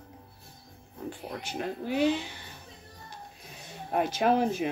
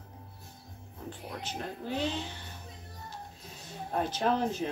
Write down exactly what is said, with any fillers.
Unfortunately, I challenge him.